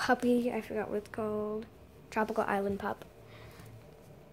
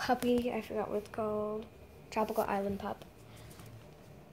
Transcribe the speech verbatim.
puppy. I forgot what it's called. Tropical Island pup.